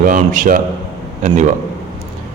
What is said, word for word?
ആകാംക്ഷ എന്നിവ.